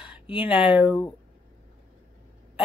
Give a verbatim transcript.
you know,